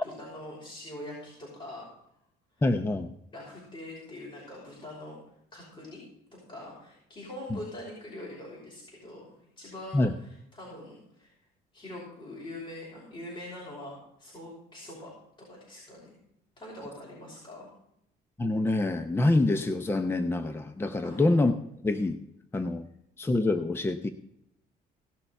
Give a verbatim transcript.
豚の塩焼きとか、はいはい。ラフテーっていうなんか豚の角煮とか、基本豚肉料理が多いんですけど、一番はい。多分広く有名、あ有名なのはソーキそばとかですかね。食べたことありますか？あのね、ないんですよ、残念ながら。だから、どんなものぜひ、あの、それぞれ教えて。